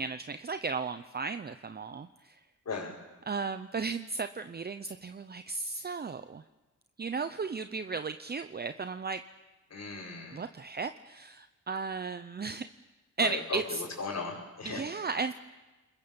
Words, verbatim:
management 'cause I get along fine with them all. Right. Um, but in separate meetings that they were like, "So, you know who you'd be really cute with?" And I'm like, Mm. "What the heck?" Um, and Right, it okay, it's what's going on? Yeah. yeah, and